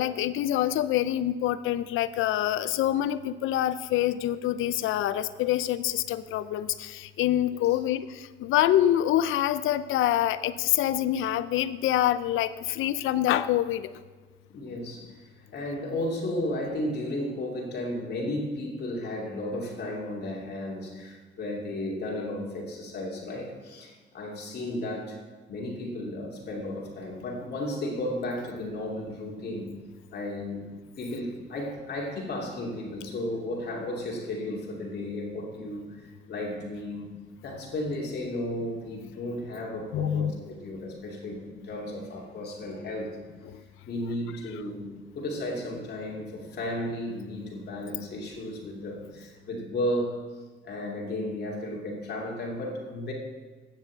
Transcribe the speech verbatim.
like it is also very important, like uh, so many people are faced due to these uh, respiration system problems in covid. One who has that uh, exercising habit, they are like free from the covid. Yes. And also, I think during COVID time, many people had a lot of time on their hands where they done a lot of exercise, right? I've seen that many people uh, spend a lot of time, but once they got back to the normal routine, I people I I keep asking people, so what hap- what's your schedule for the day? What do you like doing? That's when they say no, we don't have a proper schedule, especially in terms of our personal health. We need to put aside some time for family. We need to balance issues with the with work, and again we have to look at travel time. But